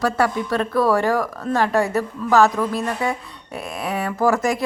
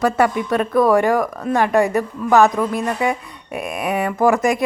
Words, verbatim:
ഇപ്പം തപ്പിപ്പെറുക്ക് ഓരോ എന്നാട്ടോ ഇത് ബാത്റൂമിൽ നിന്നൊക്കെ പുറത്തേക്ക്